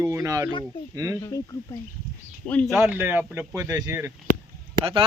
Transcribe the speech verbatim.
येऊन आलो. चाललंय आपलं पदशीर. आता